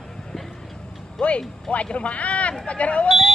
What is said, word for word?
Woi, wajar maan, pacar awal.